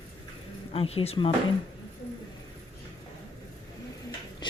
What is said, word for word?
Ang cheese muffin.